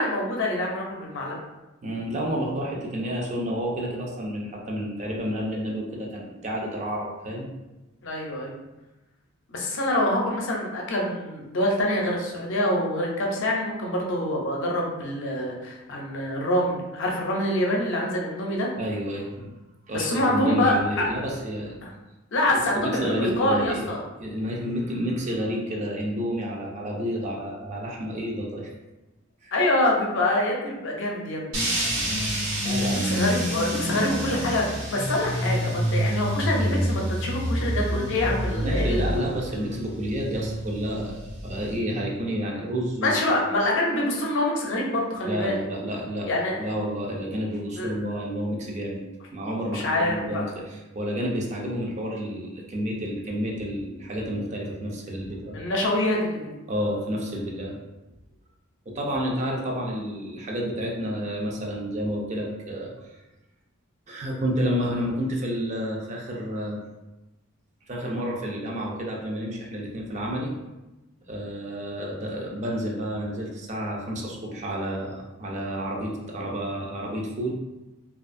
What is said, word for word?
موجودة لله رب بالمعلقة. مم، لا هما برضه حتة إن هي سنة، وهو كده كده أصلا من حتى من تقريبا من قبل النبي وكده كانت دي عادة العرب، فاهم؟ ايوه ايوه. بس انا لو هاكل مثلا اكله من دول تانية غير السعوديه وغير الكبسه، يعني ممكن برضو ابقى اجرب ال- عن الرامن. عارف الرامن الياباني اللي عامل زي الاندومي ده؟ أيوه أيوه. بس هم عندهم دي مش بقى ع- لا بس لا بس عندهم ميكس ال- غريب، الايطالي يا اسطى. ميكس غريب كده، اندومي على على بيض على على لحمة، ايه ده طيب؟ ايوه بيبقى يا ابني بيبقى جامد يا ابني. لا ميكس يعني غريب، هو ميكس غريب وكل حاجه. بس اقول لك حاجه، ما انت يعني هو كشري بالميكس، ما انت تشوف الكشري ده تقول ايه يا عم ال- ماشي، لا لا بس الميكس بكليات يا اسطى كلها. ايه هيكون إيه يعني رز و... ماشي بقى، ما الاجانب بيبصوا له ان هو ميكس غريب برضه، خلي لا بالك. لا لا لا يعني لا والله الاجانب بيبصوا له ان هو ان هو ميكس جامد. مع عمر ما مش حد قال عارف ان هو ميكس. بقى. هو الاجانب بيستعجبوا من حوار ال- كميه ال- كميه الحاجات المختلفه في نفس البتاع. النشويات اللي فيه. اه في نفس البتاع. وطبعا انت عارف طبعا الحاجات بتاعتنا مثلا زي ما قلت لك. كنت لما لما كنت في ال- في اخر في اخر مره في الجامعه وكده قبل ما نمشي احنا الاثنين في العملي. آه، ده- بنزل بقى، نزلت الساعه خمسة الصبح على على عربيه على عربيه فول.